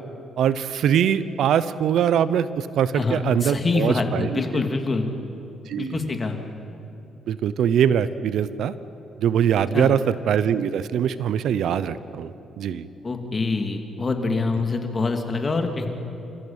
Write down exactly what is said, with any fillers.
और free pass होगा और आप ना उस कॉन्सर्ट के हाँ, अंदर सही पहुँच बात है। पाएँगे। बिल्कुल, बिल्कुल। जी, बिल्कुल जी। सही कहा। बिल्कुल, तो ये मेरा एक्सपीरियंस था, जो बहुत अच्छा, यादगार और सरप्राइज़िंग भी था, इसलिए मैं इसको हमेशा याद रखता हूँ। जी। ओके, बहुत बढ़िया, मुझे तो बहुत अच्छा लगा और कहीं